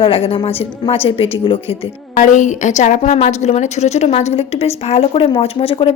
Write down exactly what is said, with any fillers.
ভালো লাগে না মাছের মাছের পেটিগুলো খেতে। আর এই চারাপোনা মাছগুলো মানে ছোট ছোট মাছগুলো একটু বেশ ভালো করে মচমচে করে